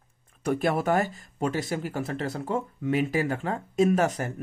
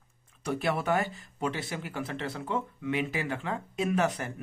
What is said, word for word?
तो क्या होता है, पोटेशियम की कंसंट्रेशन को मेंटेन रखना इन द सेल।